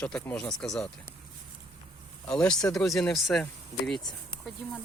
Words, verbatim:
що так можна сказати. Але ж це, друзі, не все. Дивіться. Ходімо.